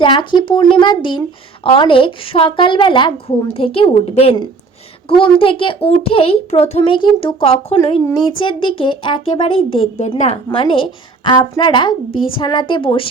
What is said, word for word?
রাখি পূর্ণিমার দিন অনেক সকালবেলা ঘুম থেকে উঠবেন। ঘুম থেকে উঠেই প্রথমে কিন্তু কখনোই নিচের দিকে একেবারেই দেখবেন না, মানে আপনারা বিছানাতে বসে